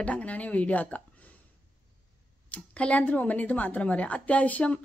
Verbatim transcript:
അങ്ങനെയാണെങ്കിൽ വീഡിയോ ആക്കാം. കല്യാണത്തിന് പോകുമ്പോൾ ഇത് മാത്രം പറയാം. അത്യാവശ്യം